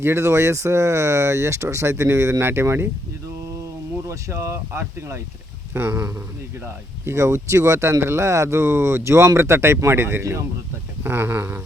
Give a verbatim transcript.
ಗಿಡದ ವಯಸ್ಸು ಎಷ್ಟು ವರ್ಷ ಆಯ್ತು ನೀವು ಇದನ್ನ ನಾಟಿ ಮಾಡಿ? ಇದು ಮೂರು ವರ್ಷ ಆರು ತಿಂಗಳಾಯ್ತು ರೀ. ಹಾಂ ಹಾಂ ಹಾಂ ಈ ಗಿಡ ಆಯ್ತು. ಈಗ ಉಚ್ಚಿ ಗೋತ ಅಂದ್ರಲ್ಲ, ಅದು ಜೀವಾಮೃತ ಟೈಪ್ ಮಾಡಿದ್ದೀರಿ ನೀವು? ಜೀವಾಮೃತ ಟೈಪ್. ಹಾಂ ಹಾಂ ಹಾಂ